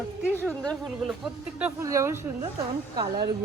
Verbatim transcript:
কি সুন্দর ফুলগুলো, প্রত্যেকটা ফুল যেমন সুন্দর তেমন কালার।